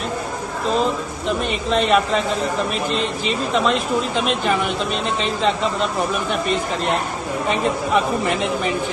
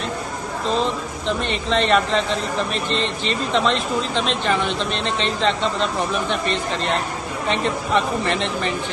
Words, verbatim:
તો તમે એકલા યાત્રા કરી, તમે જે જે બી તમારી સ્ટોરી તમે જ જાણો છો, તમે એને કઈ રીતે આખા બધા પ્રોબ્લેમ્સને ફેસ કર્યા, કારણ કે આખું મેનેજમેન્ટ છે.